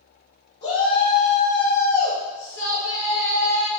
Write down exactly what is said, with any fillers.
(no speech)